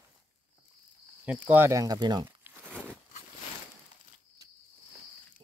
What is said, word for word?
เห็ดก้อแดงครับพี่น้อง